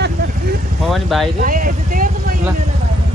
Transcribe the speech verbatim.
म पनि बाहिर ल